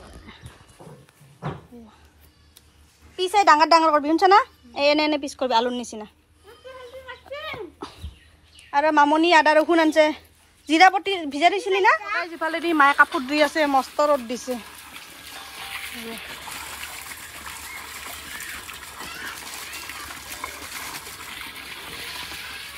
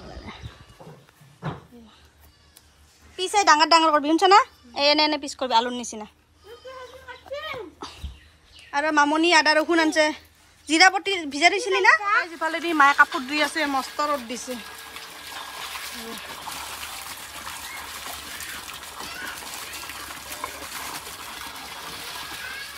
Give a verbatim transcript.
পিছে ডাঙৰ ডাঙৰ কৰবি শুনছ না এনে এনে পিছ কৰবি আলুৰ নিচিনা আৰু মামনি আদা ৰহুন আনছে জিৰা পটি ভিজা দিছিলি না ইফালে দি মায়ে কাপোৰ ধুই আছে মস্ত ৰদ দিছে